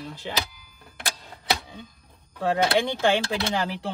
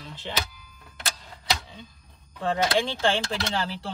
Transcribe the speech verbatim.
lang siya. Ayan. Para anytime pwede namin itong